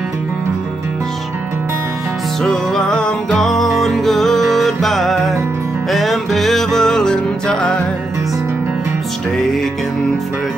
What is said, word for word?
So I'm gone, goodbye, ambivalent eyes, mistaken flirt.